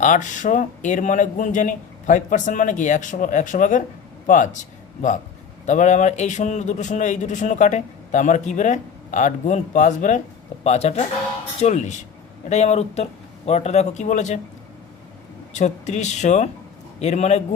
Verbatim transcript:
আটশো এর মানে গুণ জানি, ফাইভ পার্সেন্ট মানে কি একশো একশো ভাগের পাঁচ ভাগ। তারপরে আমার এই শূন্য দুটো শূন্য এই দুটো শূন্য কাটে, তা আমার কী বেরোয় আট গুণ পাঁচ বেরোয়, তো পাঁচ আটা চল্লিশ, এটাই আমার উত্তর। পরেরটা দেখো কী বলেছে, ছত্রিশশো এর মানে গুণ